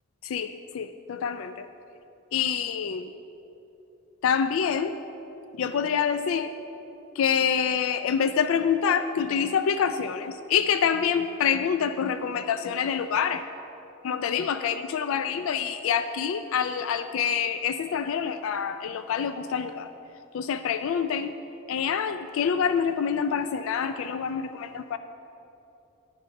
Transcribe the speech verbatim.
Sí, sí, totalmente. Y también yo podría decir que en vez de preguntar, que utilice aplicaciones y que también pregunte por recomendaciones de lugares. Como te digo, aquí hay muchos lugares lindos y, y aquí al, al que es extranjero, le- a- el local le gusta ayudar. Entonces pregunten, eh, ah, ¿qué lugar me recomiendan para cenar? ¿Qué lugar me recomiendan para...?